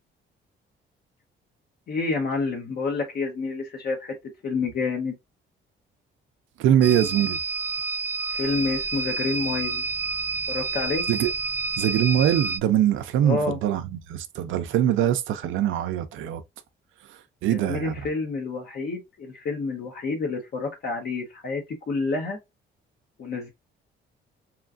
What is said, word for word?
ايه يا معلم، بقول لك ايه يا زميلي، لسه شايف حتة فيلم جامد. فيلم ايه يا زميلي؟ فيلم اسمه ذا جرين مايل. اتفرجت عليه. ذا ج- ذا جرين مايل ده من الافلام اه المفضله عندي يا اسطى. ده الفيلم ده يا اسطى خلاني اعيط عياط. ايه يا ده زميلي، يا جدع؟ الفيلم الوحيد الفيلم الوحيد اللي اتفرجت عليه في حياتي كلها ونزل.